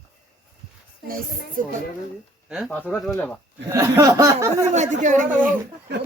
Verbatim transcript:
nice super പാത്രത്തിൽ വല്ലവാ